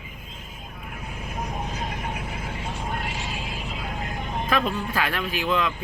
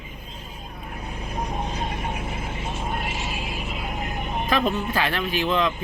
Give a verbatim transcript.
ถ้าผมถ่ายหน้าเวทีว่า